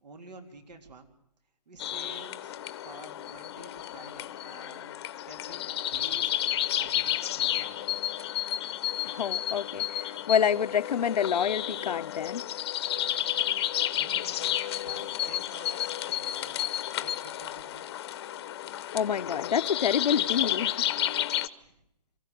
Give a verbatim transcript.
only on weekends, ma'am. We stay from Monday to Friday and Oh, okay. Well, I would recommend a loyalty card then. Oh my god, that's a terrible deal.